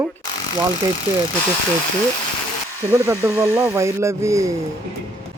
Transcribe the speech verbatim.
వాల్కి అయితే పెట్టేసుకోవచ్చు. కింద పెట్టడం వల్ల వైర్లు అవి